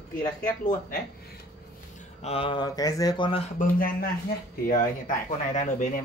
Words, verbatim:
kỳ là khét luôn đấy. À, cái dê con Bermuda nhé, thì uh, hiện tại con này đang ở bên em